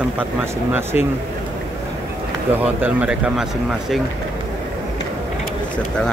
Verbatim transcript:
tempat masing-masing, ke hotel mereka masing-masing. Setelah